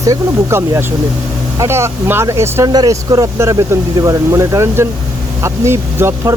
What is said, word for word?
সেগুলো বোকামি আসলে। একটা মান স্ট্যান্ডার্ড স্কোর আপনারা বেতন দিতে পারেন, মনে করেন যে আপনি জব ফর